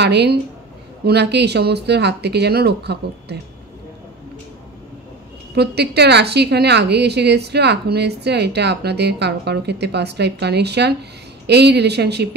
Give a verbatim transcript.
পারেন ওনাকে এই সমস্ত হাত থেকে যেন রক্ষা করতে। প্রত্যেকটা রাশি এখানে আগেই এসে গেছিলো, এখনো এসছে। এটা আপনাদের কারো কারো ক্ষেত্রে পাস্ট লাইফ কানেকশন। এই রিলেশনশিপ